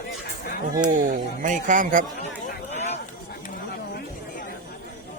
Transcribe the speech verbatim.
โอ้โหไม่ข้ามครับ